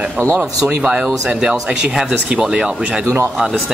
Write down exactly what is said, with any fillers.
A lot of Sony Vaio's and Dells actually have this keyboard layout, which I do not understand.